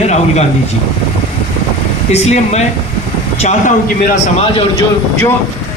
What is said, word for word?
राहुल गांधी जी। इसलिए मैं चाहता हूं कि मेरा समाज और जो जो